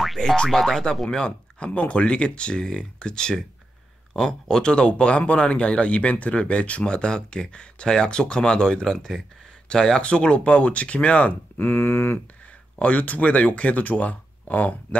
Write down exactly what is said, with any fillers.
매주마다 하다 보면 한 번 걸리겠지. 그치? 어? 어쩌다 오빠가 한 번 하는 게 아니라 이벤트를 매주마다 할게. 자, 약속하마 너희들한테. 자, 약속을 오빠가 못 지키면 음... 어, 유튜브에다 욕해도 좋아. 어, 나